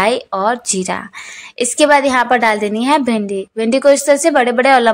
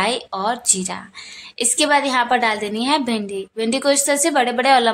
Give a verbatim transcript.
और जीरा। इसके बाद यहाँ पर डाल देनी है भिंडी। भिंडी को इस तरह से बड़े बड़े